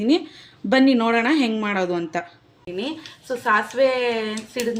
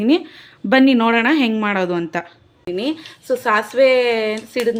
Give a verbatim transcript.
ಬನ್ನಿ ನೋಡೋಣ ಹೆಂಗೆ ಮಾಡೋದು ಅಂತ. ಸೊ ಸಾಸಿವೆ ಸಿಡಿದ